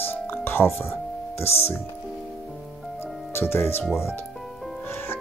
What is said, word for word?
cover the sea. Today's word.